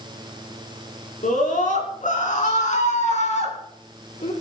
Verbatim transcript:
Opa!